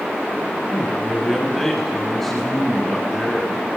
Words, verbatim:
The other day, this is on Jared.